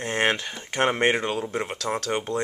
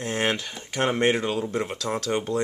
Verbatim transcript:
and kind of made it a little bit of a Tonto blade.